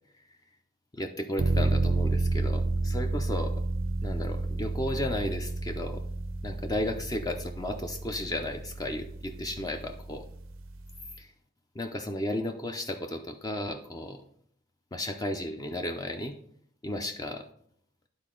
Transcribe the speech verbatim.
やってこれてたんだと思うんですけど、それこそなんだろう、旅行じゃないですけど、なんか大学生活もあと少しじゃないですか、言言ってしまえばこうなんかそのやり残したこととかこう、まあ、社会人になる前に今しか